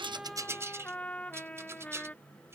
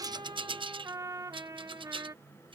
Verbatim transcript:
(no speech)